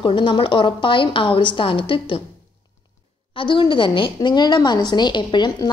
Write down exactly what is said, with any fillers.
കൊണ്ട് നമ്മൾ ഉറപ്പായും ആ ഒരു സ്ഥാനത്ത് എത്തും. അതുകൊണ്ട് തന്നെ നിങ്ങളുടെ മനസ്സിനെ എപ്പോഴും